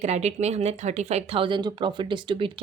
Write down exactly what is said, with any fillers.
credit में हमने thirty five thousand जो प्रॉफिट डिस्ट्रीब्यूट किया